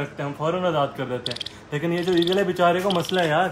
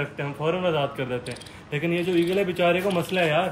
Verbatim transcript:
हम फौरन आज़ाद कर देते हैं। लेकिन ये जो ईगल है बेचारे को मसला है यार,